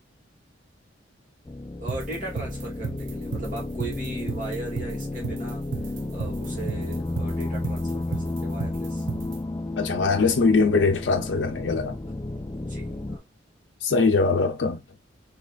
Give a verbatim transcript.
Data transfer करने के लिए, मतलब आप कोई भी वायर या इसके बिना अ, उसे डेटा ट्रांसफ़र कर सकते हैं वायरलेस। अच्छा, वायरलेस मीडियम पे डेटा ट्रांसफर करने के लिए। जी हाँ। सही जवाब है आपका।